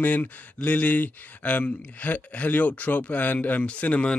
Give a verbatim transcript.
Lily, um, he heliotrope, and um, cinnamon.